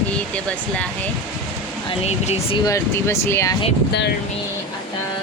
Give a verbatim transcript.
मी इथे बसला आहे आणि ब्रिझीवरती बसले आहे. तर मी आता